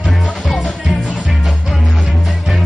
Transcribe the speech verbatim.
(no speech)